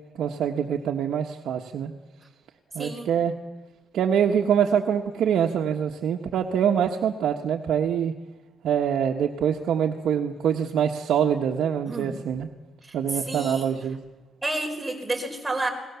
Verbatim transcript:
consegue ler também mais fácil, né? Sim. Acho que é, que é meio que começar como criança mesmo assim, para ter mais contato, né? Para ir é, depois comendo co- coisas mais sólidas, né? Vamos dizer assim, né? Fazendo essa Sim. analogia. Ei, Felipe, deixa eu te falar.